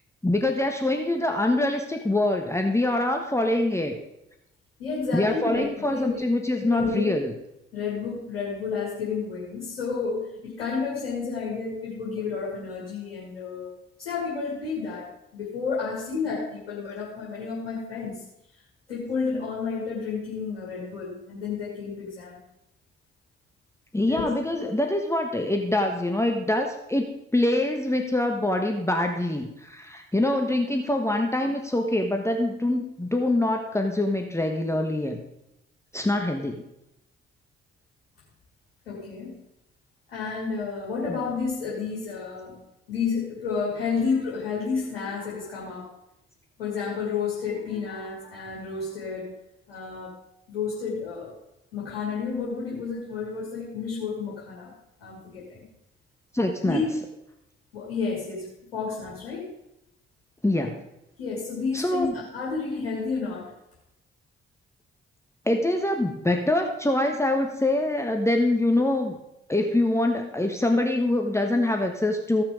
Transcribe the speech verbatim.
because they are showing you the unrealistic world and we are all following it. Yeah, We are exactly. following Like for something which is not real. Red Bull, Red Bull has given wings, so it kind of sends an idea. It would give a lot of energy, and uh, so yeah, people take that. Before I've seen that people, one of my many of my friends, they pulled an all-nighter drinking uh, Red Bull, and then they came to exam. Yeah, There's because that is what it does, you know, it does, it plays with your body badly. You know, drinking for one time it's okay, but then do, do not consume it regularly. It's not healthy. okay. And uh, what about this uh, these uh, these uh, healthy healthy snacks that has come up? For example, roasted peanuts and roasted uh, roasted uh, makhana. You know what, what it was it? What was the English word for makhana? I'm forgetting. So it's nuts. These, well, yes, yes, fox nuts, right? Yeah. Yes. So these things So are they really healthy or not? it is a better choice, I would say, uh, than, you know, if you want, if somebody who doesn't have access to